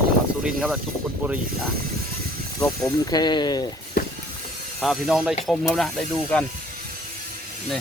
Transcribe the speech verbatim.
จังหวัดสุรินทร์ครับชุมพลบุรีนะก็ผมแค่พาพี่น้องได้ชมครับนะได้ดูกันนี่